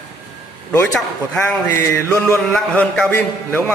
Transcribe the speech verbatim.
Đối trọng của thang thì luôn luôn nặng hơn cabin. Nếu mà